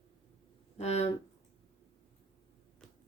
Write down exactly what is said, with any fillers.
Um,